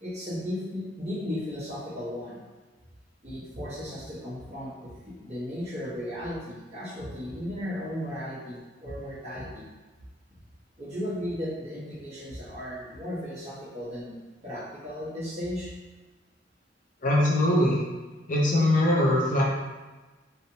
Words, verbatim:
It's a deeply, deeply philosophical one. It forces us to confront the, f- the nature of reality, casualty, and even our own morality or mortality. Would you agree that the implications are more philosophical than practical at this stage? Absolutely. It's a mirror reflection